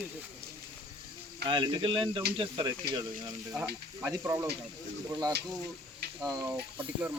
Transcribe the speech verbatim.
Electrical line down చేస్తారా ఎక్కిగాడు అది problem కాదు. ఇప్పుడు నాకు పర్టికులర్